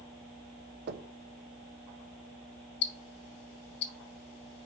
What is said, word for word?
(no speech)